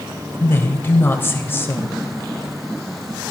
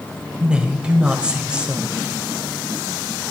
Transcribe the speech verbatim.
Nay, do not say so.